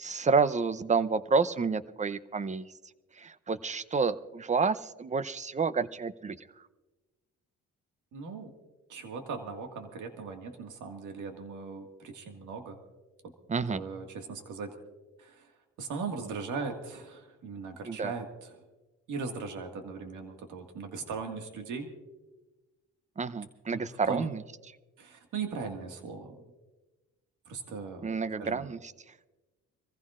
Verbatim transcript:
Сразу задам вопрос, у меня такой к вам есть. Вот что вас больше всего огорчает в людях? Ну, чего-то одного конкретного нету, на самом деле. Я думаю, причин много. Вот, Мгм. э, честно сказать, в основном раздражает, именно Да. огорчает и раздражает одновременно вот эта вот многосторонность людей. Мгм. В каком Многосторонность, ну, неправильное слово. Просто, скажем, многогранность.